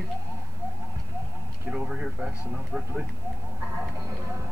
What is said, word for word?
Get over here fast enough, Ripley.